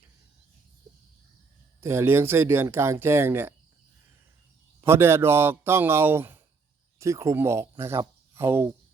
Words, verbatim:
แต่เลี้ยงไส้เดือนกลางแจ้งเนี่ยพอแดดออกต้องเอาที่คลุมออกนะครับเอา